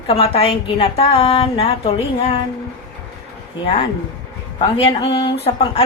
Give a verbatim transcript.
Kamatayang ginataan na tulingan. Yan. Pang yan ang sa pang